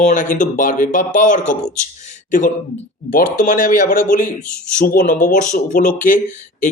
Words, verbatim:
সম্ভাবনা কিন্তু বাড়বে বা পাওয়ার কবচ। দেখুন বর্তমানে আমি আবারও বলি, শুভ নববর্ষ উপলক্ষে এই